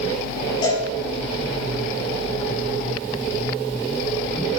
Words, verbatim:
(no speech)